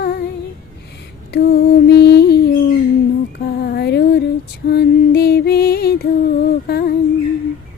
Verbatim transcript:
তুমি অন্য কারোর ছন্দে বেঁধো গান।